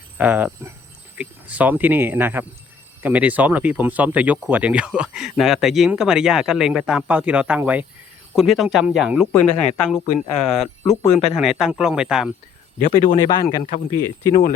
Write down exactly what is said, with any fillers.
ซ้อมที่นี่นะครับก็ไม่ได้ซ้อมหรอกพี่ผมซ้อมแต่ยกขวดอย่างเดียวนะครับแต่ยิงมันก็ไม่ได้ยากก็เล็งไปตามเป้าที่เราตั้งไว้คุณพี่ต้องจำอย่างลูกปืนไปทางไหนตั้งลูกปืนเอ่อลูกปืนไปทางไหนตั้งกล้องไปตามเดี๋ยวไปดูในบ้านกันครับคุณพี่ที่นู่น